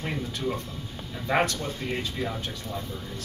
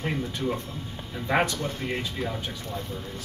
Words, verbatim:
between the two of them. And that's what the H P Objects Library is.